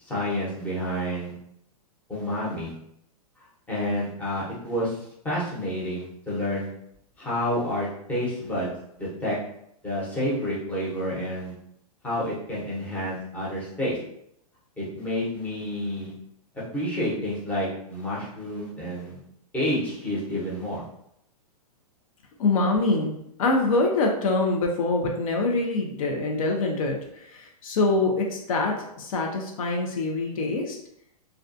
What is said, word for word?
science behind umami, and uh, it was fascinating to learn how our taste buds detect the savory flavor and how it can enhance others' taste. It made me appreciate things like mushrooms and aged cheese even more. Umami. I've heard that term before, but never really de- delved into it. So it's that satisfying savory taste.